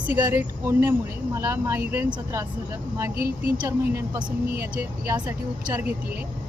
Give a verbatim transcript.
Cigarette ओढण्यामुळे मला मायग्रेनचा त्रास झाला. मागील तीन चार महिन्यांपासून मी याचे यासाठी उपचार घेते आहे.